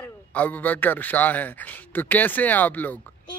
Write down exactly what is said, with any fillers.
अबू बकर शाह हैं। तो कैसे हैं आप लोग?